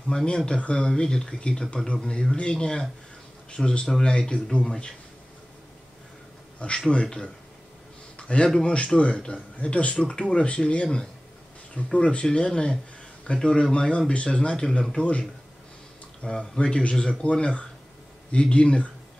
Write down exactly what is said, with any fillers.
В моментах видят какие-то подобные явления, что заставляет их думать, а что это? А я думаю, что это? Это структура Вселенной. Структура Вселенной, которая в моем бессознательном тоже, в этих же законах единых